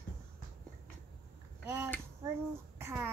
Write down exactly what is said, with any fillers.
อย่าเพิ่งค่ะ